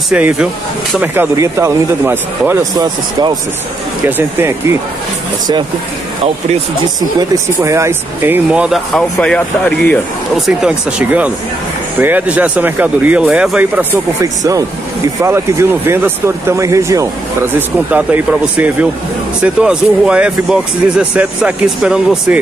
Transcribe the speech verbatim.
Esse aí, viu? Essa mercadoria tá linda demais. Olha só essas calças que a gente tem aqui, tá certo? Ao preço de cinquenta e cinco reais em Moda Alfaiataria. Pra você então que está chegando, pede já essa mercadoria, leva aí para sua confecção e fala que viu no Vendas Toritama e região. Trazer esse contato aí para você, viu? Setor Azul, Rua F, Box dezessete, está aqui esperando você.